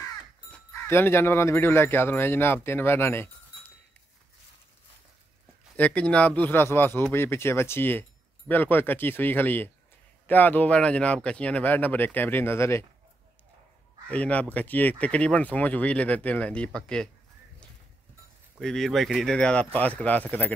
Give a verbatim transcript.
तीन जानवरों की वीडियो लैके आता है जनाब। तीन बैड़ा ने, एक जनाब दूसरा सवा सूप ही पिछे बच्ची है, बिल्कुल कच्ची सूई खली है। क्या दो बैड़ा जनाब कच्चियां ने, बैड़ नंबर एक कैमरे नज़र है ये जनाब कच्ची है। तकरीबन सोच भी ले तीन लेंदी पक्के। कोई वीर भाई खरीदे तो पास करा सकता।